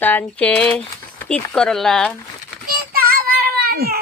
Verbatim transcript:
আনছে তিত করলা।